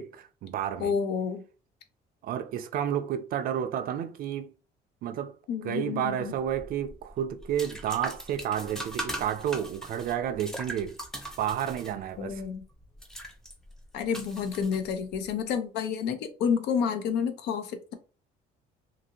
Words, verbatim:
एक बार ओ। में। और इसका हम लोग को इतना डर होता था ना कि मतलब कई बार ऐसा हुआ है कि खुद के दांत से काट देते थे कि काटो उखड़ जाएगा, देखेंगे, बाहर नहीं जाना है ओ। बस। अरे बहुत गंदे तरीके से, मतलब वही है ना कि उनको मार के उन्होंने खौफ इतना